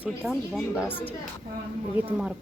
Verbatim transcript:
Консультант вам дасть від Марко.